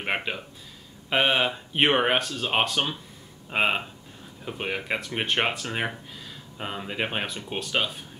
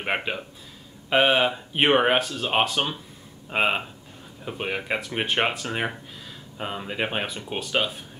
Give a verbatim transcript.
backed up. Uh, U R S is awesome. Uh, hopefully I got some good shots in there. Um, they definitely have some cool stuff.